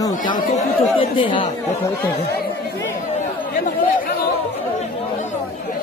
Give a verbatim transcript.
讲做不做对对哈，我可以看看。